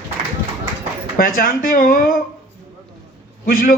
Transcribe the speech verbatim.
पहचानते हो कुछ लोग